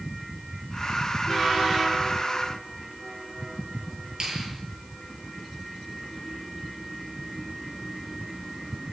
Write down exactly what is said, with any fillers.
(no speech)